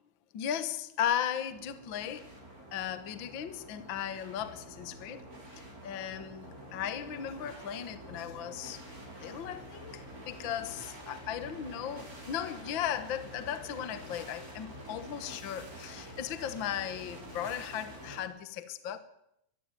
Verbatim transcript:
Yes, I do play uh, video games, and I love Assassin's Creed. Um, I remember playing it when I was little, I think, because I, I don't know. No, yeah, that, that that's the one I played. I am almost sure. It's because my brother had had this Xbox,